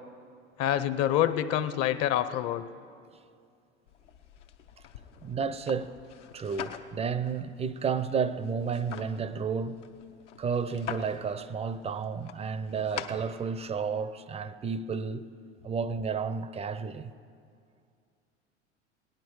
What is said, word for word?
as if the road becomes lighter afterward. That's it, true. Then it comes that moment when that road curves into like a small town and uh, colorful shops and people walking around casually.